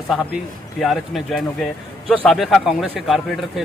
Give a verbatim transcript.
साहब भी P R H में ज्वाइन हो गए। जो साबिका कांग्रेस के कारपोरेटर थे